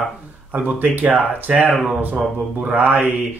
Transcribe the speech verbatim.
al Bottecchia c'erano insomma burrai